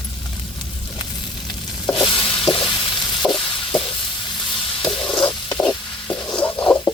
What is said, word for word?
(no speech)